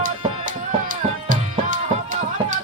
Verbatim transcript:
(no speech)